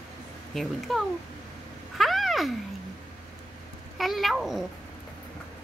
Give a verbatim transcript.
Here we go. Hi. Hello.